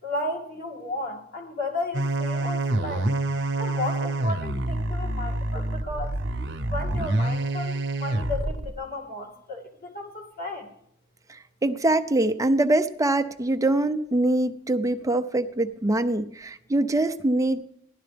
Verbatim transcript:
life you want and whether you save or spend. The most important thing to be mindful because when you're mindful, money doesn't become a monster, it becomes a friend. Exactly, and the best part, you don't need to be perfect with money. You just need